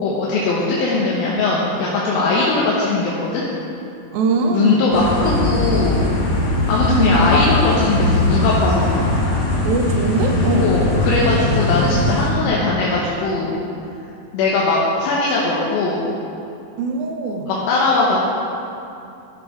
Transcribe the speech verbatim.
어 어 되게 어떻게 생겼냐면 약간 좀 아이돌같이 생겼거든? 눈도 음. 막 크고 아무튼 그냥 아이돌같이 생겼어 누가 봐도. 오 좋은데? 어 그래 가지고 나는 진짜 한눈에 반해 가지고 내가 막 사귀자 그러고 오. 막 따라와 가